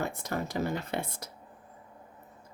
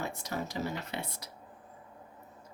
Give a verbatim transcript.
It's time to manifest.